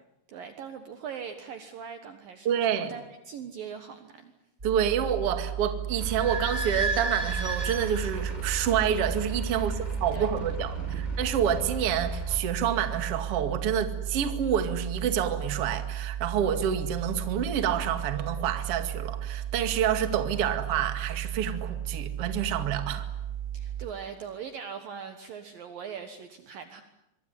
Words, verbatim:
对，倒是不会太摔。刚开始的时候，对，但是进阶就好难。对，因为我我以前我刚学单板的时候，真的就是摔着，就是一天会摔好多好多跤。但是我今年学双板的时候，我真的几乎我就是一个跤都没摔，然后我就已经能从绿道上反正能滑下去了。但是要是陡一点儿的话，还是非常恐惧，完全上不了。对，陡一点儿的话，确实我也是挺害怕。